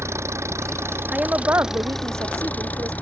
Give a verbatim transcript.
I am above the weakness of seeking to